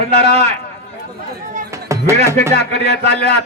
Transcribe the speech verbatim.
विरासच्या कडे चालल्या